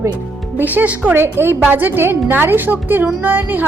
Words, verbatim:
বিশেষ করে এই বাজেটে নারী শক্তির উন্নয়নই